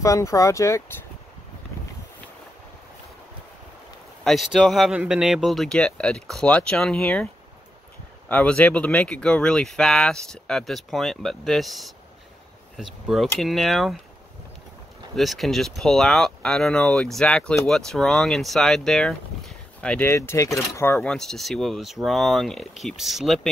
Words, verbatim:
fun project. I still haven't been able to get a clutch on here. I was able to make it go really fast at this point, but this is broken now. This can just pull out. I don't know exactly what's wrong inside there. I did take it apart once to see what was wrong. It keeps slipping.